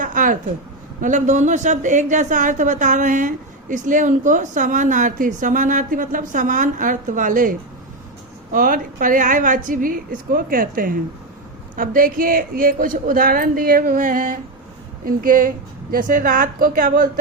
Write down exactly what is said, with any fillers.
अर्थ, मतलब दोनों शब्द एक जैसा अर्थ बता रहे हैं, इसलिए उनको समानार्थी, समानार्थी मतलब समान अर्थ वाले, और पर्यायवाची भी इसको कहते हैं। अब देखिए ये कुछ उदाहरण दिए हुए हैं इनके, जैसे रात को क्या बोलते हैं,